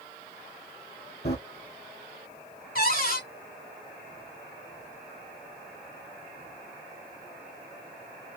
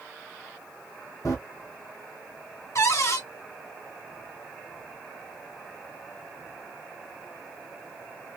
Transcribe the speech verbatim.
(no speech)